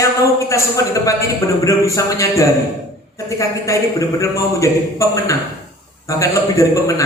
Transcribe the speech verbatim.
Yang mau kita semua di tempat ini benar-benar bisa menyadari ketika kita ini benar-benar mau menjadi pemenang, bahkan lebih dari pemenang.